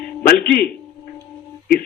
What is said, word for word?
बल्कि